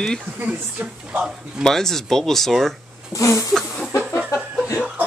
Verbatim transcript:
Mister Puppy. Mine's is Bulbasaur.